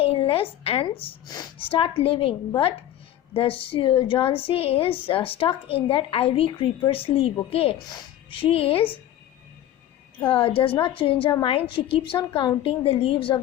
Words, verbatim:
painless and start living, but the Johnsy is uh, stuck in that ivy creeper sleeve. Okay, she is uh, does not change her mind. She keeps on counting the leaves of